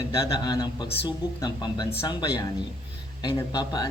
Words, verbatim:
nagdadaan ng pagsubok ng pambansang bayani ay nagpapaan